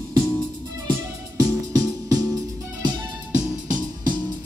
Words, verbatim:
(no speech)